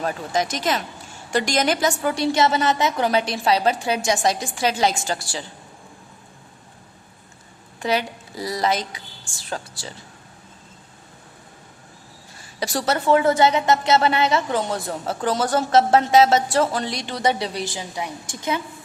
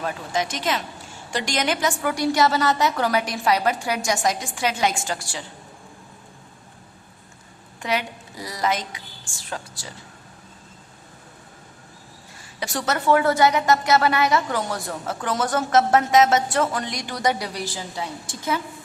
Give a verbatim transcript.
Convert होता है, ठीक है। तो डीएनए प्लस प्रोटीन क्या बनाता है, क्रोमेटिन फाइबर थ्रेड जैसा, it is thread like structure, thread like structure. जब सुपर फोल्ड हो जाएगा तब क्या बनाएगा, क्रोमोसोम। और क्रोमोसोम कब बनता है बच्चों, only to the division time, ठीक है।